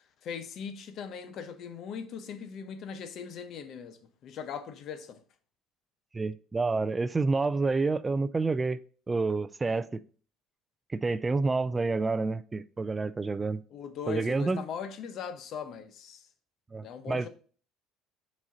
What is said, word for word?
Face City também nunca joguei muito, sempre vi muito na G C e nos M M mesmo. Jogava por diversão. Sim, da hora. Esses novos aí eu, eu nunca joguei. O C S, que tem, tem uns novos aí agora, né? Que a galera tá jogando. O Eu dois, o joguei os dois tá dois. mal otimizado só, mas Ah, é um bom Mas jogo.